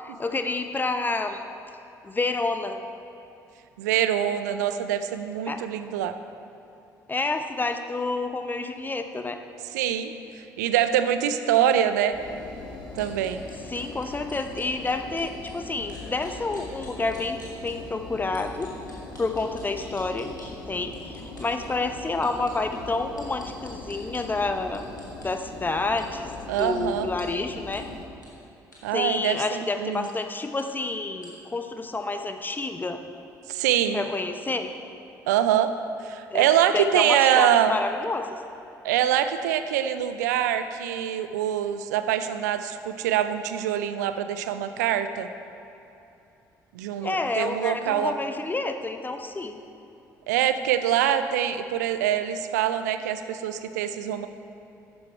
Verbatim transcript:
Eu queria ir pra Verona. Verona, nossa, deve ser muito é. lindo lá. É a cidade do Romeu e Julieta, né? Sim, e deve ter muita história, né? Também. Sim, com certeza. E deve ter, tipo assim, deve ser um, um lugar bem, bem procurado por conta da história que tem. Mas parece, sei lá, uma vibe tão românticazinha da, da cidade, do uhum. vilarejo, né? Tem, Ai, acho que deve ter bastante, tipo assim, construção mais antiga. Sim. Pra conhecer. Aham. Uhum. É lá que tem a... maravilhosas. É lá que tem aquele lugar que os apaixonados, tipo, tiravam um tijolinho lá pra deixar uma carta. De um, é, tem um é local lá. Romeu e Julieta, então sim. É, porque lá tem, por, é, eles falam, né, que as pessoas que têm esses rom...